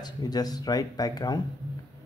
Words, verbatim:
we just write background